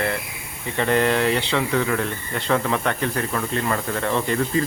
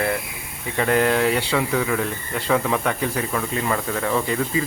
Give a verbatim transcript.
ಈ ಕಡೆ ಯಶವಂತ ರೋಡಲ್ಲಿ ಯಶವಂತ ಮತ್ತು ಅಖಿಲ್ ಸೇರಿಕೊಂಡು ಕ್ಲೀನ್ ಮಾಡ್ತಿದ್ದಾರೆ. ಓಕೆ, ಇದು